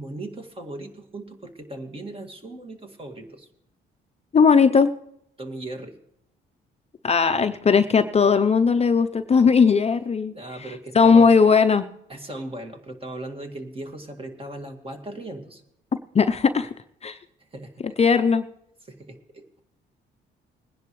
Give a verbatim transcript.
Monitos favoritos juntos porque también eran sus monitos favoritos. Qué bonito. Tom y Jerry. Ay, pero es que a todo el mundo le gusta Tom y Jerry. Ah, pero es que Son estamos... muy buenos. Son buenos, pero estamos hablando de que el viejo se apretaba la guata riéndose. Qué tierno. Sí.